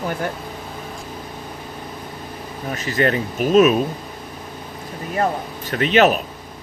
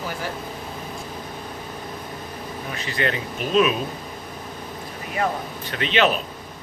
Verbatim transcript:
What is it? Now she's adding blue to the yellow. To the yellow.